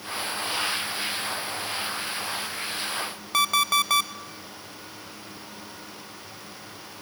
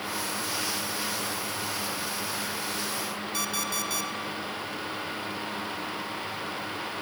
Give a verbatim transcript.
(no speech)